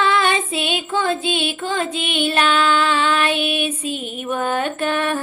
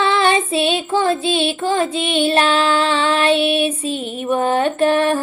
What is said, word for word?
से खोजी खोजी लाए शिव कह